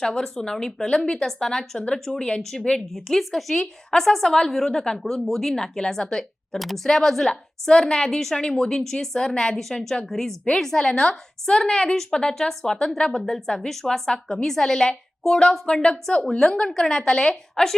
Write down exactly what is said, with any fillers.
महाराष्ट्रावर सुनावणी प्रलंबित असताना चंद्रचूड यांची भेट घेतलीच कशी असा सवाल विरोधकांकडून मोदींना केला जातोय। तर दुसऱ्या बाजूला सरन्यायाधीश आणि मोदींची सरन्यायाधीशांच्या घरीच भेट झाल्यानं सरन्यायाधीश पदाच्या स्वातंत्र्याबद्दलचा विश्वास हा कमी झालेला आहे। कोड ऑफ कंडक्टचं उल्लंघन करण्यात आलंय अशी